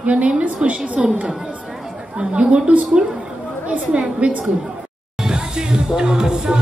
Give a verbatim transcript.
Your name is Khushi Sonkar. Uh, you go to school? Yes, ma'am. Which school?